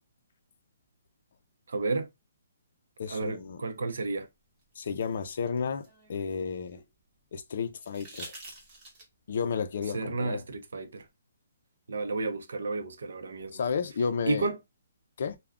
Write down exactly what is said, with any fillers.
A ver, a Es ver, un, ¿cuál, cuál sería? se llama Serna eh, Street Fighter. Yo me la quería Serna comprar. Street Fighter. La, la voy a buscar, la voy a buscar ahora mismo. ¿Sabes? Yo ¿Y me... cuál? ¿Qué?